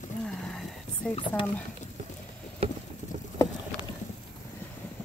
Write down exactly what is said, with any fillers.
Save some